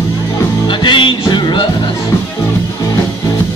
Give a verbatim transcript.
dangerous.